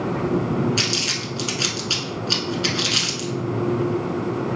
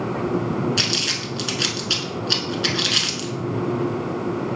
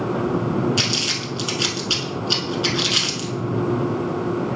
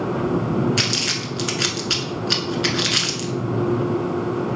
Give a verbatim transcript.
(no speech)